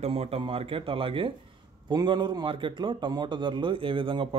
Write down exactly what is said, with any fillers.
tomato market అలాగే పుంగనూరు మార్కెట్లో tomato ధరలు ఏ విధంగా